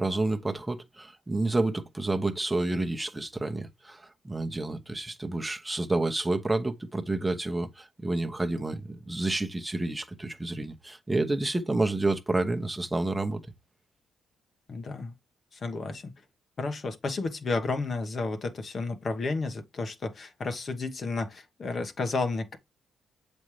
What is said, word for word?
Разумный подход. Не забудь только позаботиться о юридической стороне э, дела. То есть, если ты будешь создавать свой продукт и продвигать его, его необходимо защитить с юридической точки зрения. И это действительно можно делать параллельно с основной работой. Да, согласен. Хорошо, спасибо тебе огромное за вот это все направление, за то, что рассудительно э, рассказал мне,